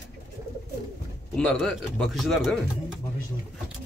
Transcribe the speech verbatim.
Bunlar da bakıcılar değil mi? Bakıcılar.